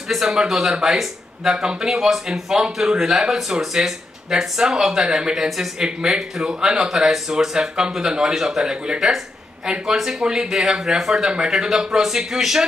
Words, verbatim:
December two thousand twenty-two, the company was informed through reliable sources that some of the remittances it made through unauthorized source have come to the knowledge of the regulators, and consequently they have referred the matter to the prosecution